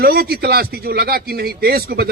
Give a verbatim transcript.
लोगों की तलाश थी जो लगा कि नहीं देश को बदल